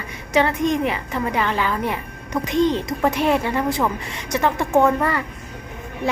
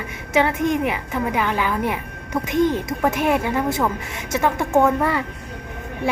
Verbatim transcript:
เจ้าหน้าที่เนี่ยธรรมดาแล้วเนี่ยทุกที่ทุกประเทศนะท่านผู้ชมจะต้องตะโกนว่า